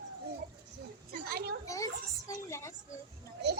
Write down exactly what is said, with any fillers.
Saka yung sis ko last.